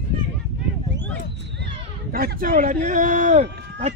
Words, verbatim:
Kacau lah dia.